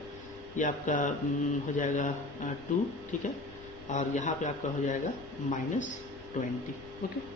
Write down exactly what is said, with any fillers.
ये आपका हो जाएगा टू, ठीक है, और यहाँ पे आपका हो जाएगा माइनस ट्वेंटी। ओके।